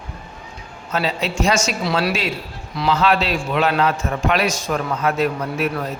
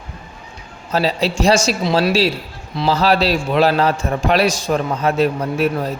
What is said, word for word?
અને ઐતિહાસિક મંદિર મહાદેવ ભોળાનાથ રફાળેશ્વર મહાદેવ મંદિરનું